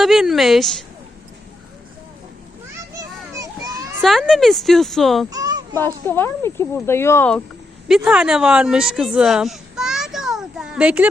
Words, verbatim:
binmiş. Sen de mi istiyorsun? Başka var mı ki burada? Yok. Bir tane varmış kızım. Bekle.